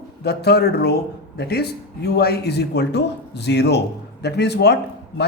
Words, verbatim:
the third row, that is ui is equal to zero. That means what?